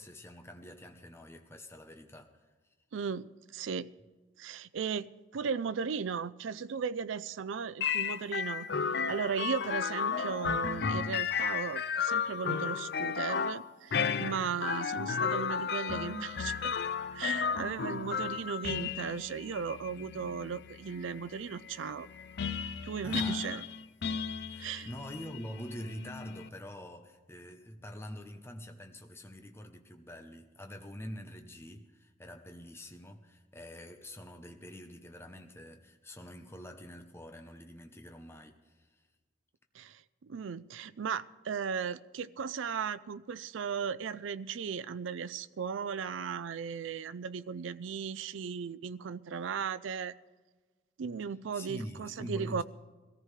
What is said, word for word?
Se siamo cambiati anche noi e questa è la verità. Mm, sì. E pure il motorino, cioè se tu vedi adesso, no, il motorino, allora io per esempio in realtà ho sempre voluto lo scooter, ma sono stata una di quelle che invece aveva il motorino vintage. Io ho avuto lo, il motorino ciao, tu invece? No, io l'ho avuto in ritardo, però eh, parlando di infanzia penso che sono i ricordi più belli. Avevo un N R G, era bellissimo, e sono dei periodi che veramente sono incollati nel cuore, non li dimenticherò mai. Mm, ma eh, che cosa con questo R G andavi a scuola, e andavi con gli amici, vi incontravate? Dimmi un po' di Sì, cosa ti volevo ricordi.